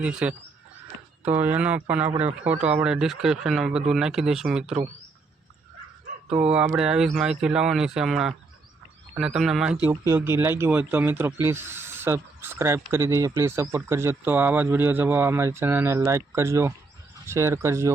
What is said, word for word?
છે તો એનો પણ આપણે ફોટો આપણે ડિસ્ક્રિપ્શનમાં બધું નાખી દઈશું મિત્રો। તો આપણે આવી જ માહિતી લાવવાની છે હમણાં, અને તમને માહિતી ઉપયોગી લાગી હોય તો મિત્રો પ્લીઝ સબસ્ક્રાઈબ કરી દઈએ, પ્લીઝ સપોર્ટ કરજો। તો આવા જ વિડીયો જોવા અમારી ચેનલને લાઈક કરજો, શેર કરજો।